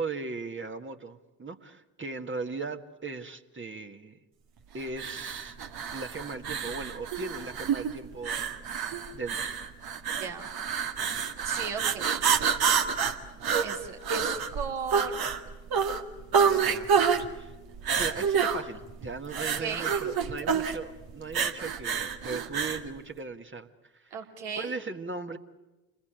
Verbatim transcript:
de Agamotto, ¿no? Que en realidad este es la gema del tiempo, bueno, o tiene la gema del tiempo dentro. Ya. Sí, ok. Es, es con... Oh my god. Mira, es no. fácil. Ya no, no, no, okay. no, hay, no, hay mucho, no hay mucho que, que descubrir ni mucho que analizar. Okay. ¿Cuál es el nombre